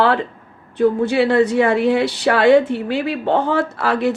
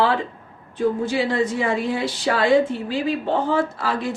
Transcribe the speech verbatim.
और जो मुझे एनर्जी आ रही है शायद ही मे भी बहुत आगे